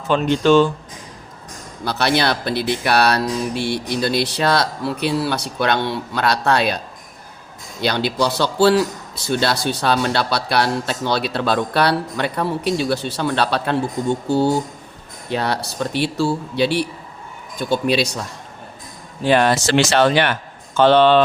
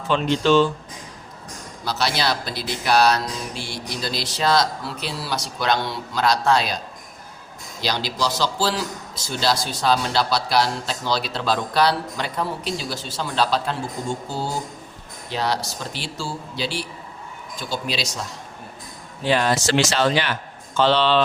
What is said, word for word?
phone gitu. Makanya pendidikan di Indonesia mungkin masih kurang merata ya. Yang di pelosok pun sudah susah mendapatkan teknologi terbarukan, mereka mungkin juga susah mendapatkan buku-buku ya seperti itu. Jadi cukup miris lah. Ya, semisalnya kalau